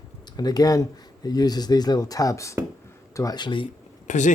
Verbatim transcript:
And again, it uses these little tabs to actually position